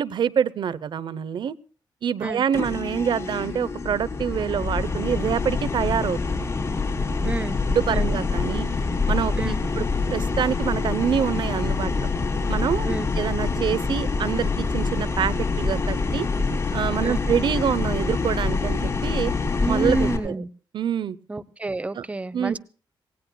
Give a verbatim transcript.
భయపెడుతున్నారు గదా మనల్ని. ఈ హ్మ్. భయాన్ని మనం ఏం చేద్దామంటే ఒక ప్రొడక్టివ్ వేలో వాడుకొని రేపటికి తయారవుదాం. హ్మ్. ఫుడ్ హ్మ్. పరంగా కానీ, మనం ఒకటి హ్మ్. ఇప్పుడు ప్రస్తుతానికి మనకన్నీ ఉన్నాయి అందుబాటులో. మనం హ్మ్. ఏదన్నా చేసి అందరికి చిన్న చిన్న ప్యాకెట్లుగా కట్టి ఆహ్, మనం హ్మ్. రెడీగా ఉన్నాం ఎదుర్కోవడానికి అని చెప్పి హ్మ్. మొదలుపెట్టారు. హ్మ్. ఓకే. ఓకే. హ్మ్. మంచి